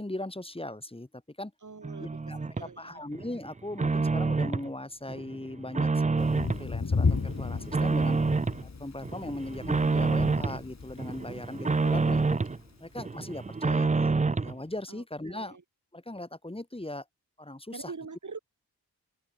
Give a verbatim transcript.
Sindiran sosial sih, tapi kan Oh, yang nggak mereka mhm. pahami, aku mungkin sekarang udah menguasai banyak skill freelancer atau virtual assistant dengan platform-platform yang menyediakan kerja W-F-H gitu loh, dengan bayaran gaji bulan. Nah, mereka masih nggak percaya gitu. Ya wajar sih karena Oke. mereka ngelihat akunya itu ya orang susah Berarti di rumah gitu. terus?